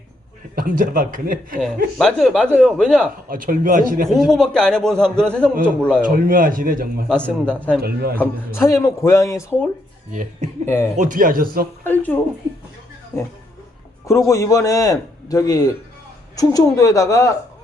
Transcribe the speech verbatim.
남자 박근혜? 네. 맞아요, 맞아요. 왜냐? 아, 절묘하시네. 공, 공부밖에 안 해본 사람들은 세상 물정 어, 몰라요. 절묘하시네 정말. 맞습니다. 음, 사장님. 절묘하시네. 사장님은 고향이 서울? 예. 예. 어떻게 아셨어? 알죠. 예. 그리고 이번에 저기 충청도에다가